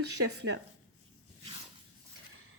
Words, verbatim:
şefle.